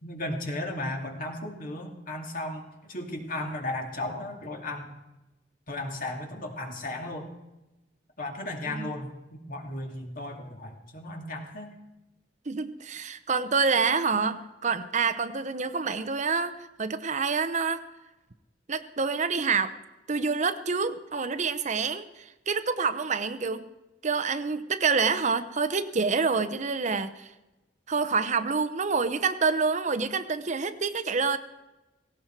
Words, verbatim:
Gần chế rồi mà, còn năm phút nữa ăn xong chưa kịp ăn là đã ăn chóng đó. Tôi ăn tôi ăn sáng với tốc độ ăn sáng luôn, tôi ăn rất là nhanh luôn. Mọi người nhìn tôi cũng hỏi sao nó ăn nhanh thế. Còn tôi là họ còn à còn tôi tôi nhớ con bạn tôi á, hồi cấp hai á, nó nó tôi nó đi học, tôi vô lớp trước xong rồi nó đi ăn sáng, cái nó cúp học luôn bạn, kiểu kêu ăn, nó kêu là họ thôi thế trễ rồi cho nên là thôi khỏi học luôn, nó ngồi dưới căng tin luôn, nó ngồi dưới căng tin khi nào hết tiết nó chạy lên.